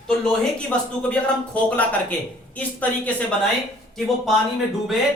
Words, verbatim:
तो लोहे की वस्तु को भी अगर हम खोखला करके इस तरीके से बनाएं कि वो पानी में डूबे